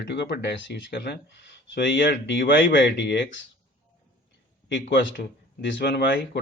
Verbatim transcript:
के ऊपर dash use कर रहे हैं. So here dy by dx equals to this one y को